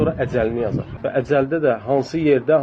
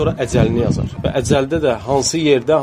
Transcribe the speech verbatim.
Sonra əcəlini yazar və əcəldə də hansı yerdə